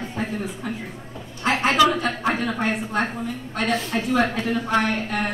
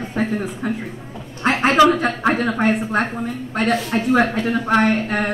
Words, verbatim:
side of this country. I, I don't identify as a black woman, but I do identify as